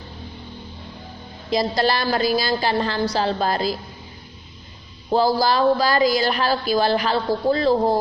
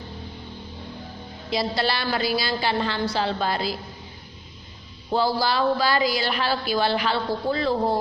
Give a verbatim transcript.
yang telah meringankan hamzal bari. Wallahu bari'il halqi wal halqu kulluhu